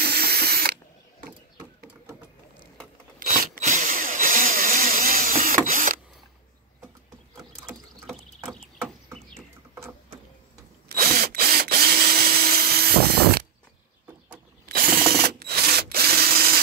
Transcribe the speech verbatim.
(no speech)